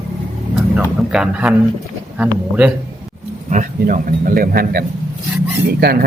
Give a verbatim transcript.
พี่น้องทำการหั่นหั่นหมูเด้อนะพี่น้องอันนี้มาเริ่มหั่นกันวิธีการ